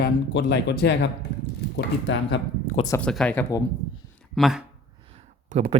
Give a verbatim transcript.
การกดไลค์กดแชร์ครับกดติดตามครับกด ซับสไครบ์ ครับผมมาเพื่อเป็น